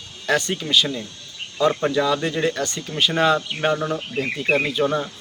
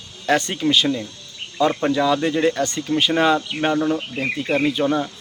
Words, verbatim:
SC commission ਨੇ ਔਰ ਪੰਜਾਬ ਦੇ ਜਿਹੜੇ ਐਸਸੀ ਕਮਿਸ਼ਨ ਆ, ਮੈਂ ਉਹਨਾਂ ਨੂੰ ਬੇਨਤੀ ਕਰਨੀ ਚਾਹੁੰਦਾ